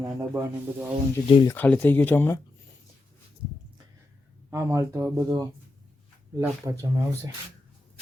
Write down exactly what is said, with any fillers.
ડબ્બા ને બધું આવવાનું છે, જેલ ખાલી થઈ ગયું છે હમણાં. આ માલ તો બધો લાભ પાછામાં આવશે.